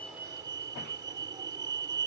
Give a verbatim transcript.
(no speech)